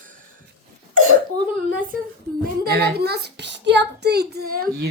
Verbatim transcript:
Oğlum nasıl? Mehmet evet. abi nasıl pişti yaptıydı?